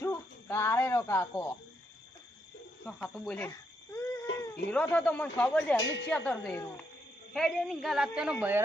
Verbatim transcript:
કારેરો કાકો તો હાથું બોલે હીરો થો તો મને ખબર છે અમિત શાહ તર દે હેડ એની ગલાત તેનો બહેરો